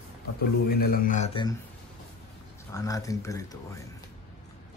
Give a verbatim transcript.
Patuluin na lang natin. Saka natin pirituhin.